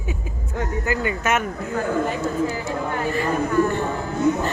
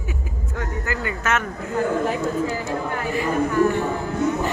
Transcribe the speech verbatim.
สวัสดีทั้งหนึ่งท่านกดไลค์กดแชร์ให้น้องอายด้วยนะคะ